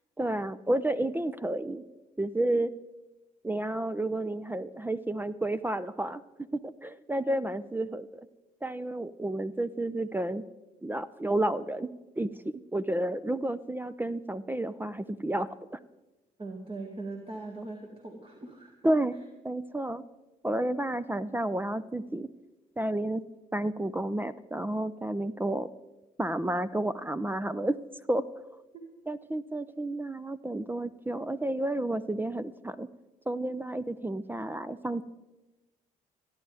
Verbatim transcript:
对啊，我觉得一定可以，只是你要，如果你很很喜欢规划的话，那就会蛮适合的。但因为我们这次是跟老有老人一起，我觉得如果是要跟长辈的话，还是比较好的。嗯，对，可能大家都会很痛苦。对，没错，我没办法想象我要自己在那边翻 Google Map， 然后在那边跟我爸妈、跟我阿妈他们说要去这去那，要等多久？而且因为如果时间很长，中间都要一直停下来上